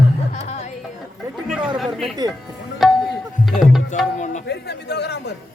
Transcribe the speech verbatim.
நெட்டி கூட வர பாரு நெட்டி ஏ உச்சாரம் பண்ணா பெரிய தம்பி தோகறான் பாரு